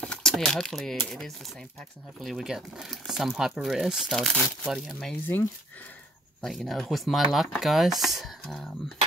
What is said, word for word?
So yeah, hopefully it is the same packs, and hopefully we get some hyper rares. That would be bloody amazing. But you know, with my luck, guys, um,